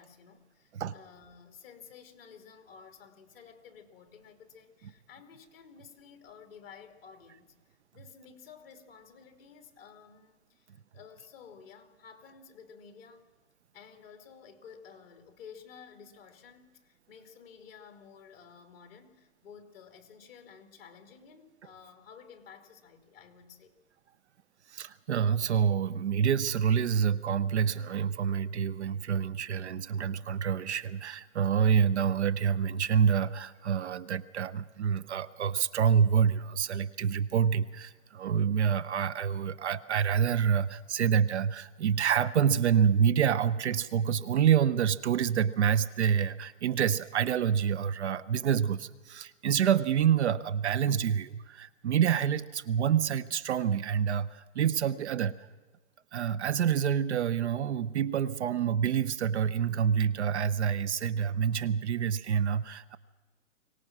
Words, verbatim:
as you know uh, sensationalism or something selective reporting, I could say, and which can mislead or divide audience. This mix of responsibilities, um, uh, so yeah, happens with the media, and also equi- uh, occasional distortion makes the media more uh, modern, both uh, essential and challenging in uh, how it impacts society, I would say. Uh, so media's role is uh, complex, you know, informative, influential, and sometimes controversial. Uh, yeah, now that you have mentioned uh, uh, that um, mm, a, a strong word, you know, selective reporting. Uh, yeah, I, I, would- I, I rather uh, say that uh, it happens when media outlets focus only on the stories that match their interests, ideology, or uh, business goals, instead of giving a, a balanced view. Media highlights one side strongly and uh, leaves out the other. Uh, as a result, uh, you know, people form beliefs that are incomplete, uh, as I said, uh, mentioned previously, and uh,